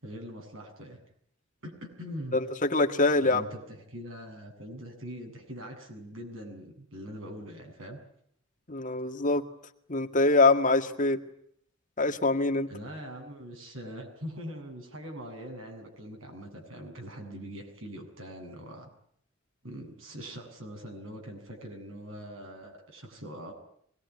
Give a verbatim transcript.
غير لمصلحته يعني. ده انت شكلك شايل يا فاللي عم. انت بتحكيه ده فاللي انت بتحكيه بتحكيه ده عكس جدا اللي انا بقوله يعني، فاهم. بالظبط. ده انت ايه يا عم، عايش فين؟ عايش مع مين انت؟ لا يا عم مش مش حاجة معينة يعني، بكلمك عامة فاهم. كذا حد بيجي يحكي لي وبتاع ان هو م- الشخص مثلا اللي هو كان فاكر ان هو شخص